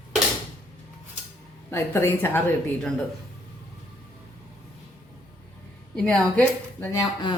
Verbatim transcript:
ഇത്രയും ചാറ് കിട്ടിയിട്ടുണ്ട്. ഇനി നമുക്ക് ഞാൻ